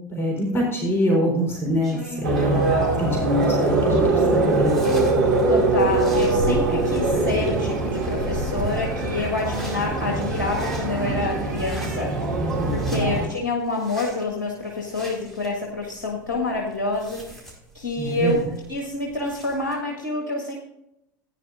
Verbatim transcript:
Eh, de empatia ou algum se né, se sentimento ali que a gente precisa desenvolver. Total, eu sempre quis ser o tipo de professora que eu admira admirava quando eu era criança, porque eu tinha um amor pelos meus professores e por essa profissão tão maravilhosa, que eu quis me transformar naquilo que eu sempre